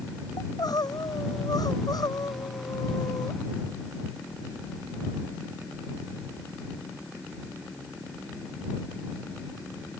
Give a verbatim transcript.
(no speech)